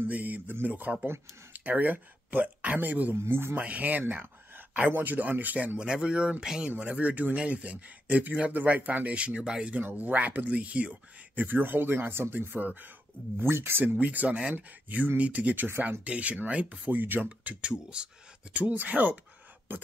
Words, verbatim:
the, the middle carpal area, but I'm able to move my hand now. I want you to understand, whenever you're in pain, whenever you're doing anything, if you have the right foundation, your body is going to rapidly heal. If you're holding on something for weeks and weeks on end, you need to get your foundation right before you jump to tools. The tools help, but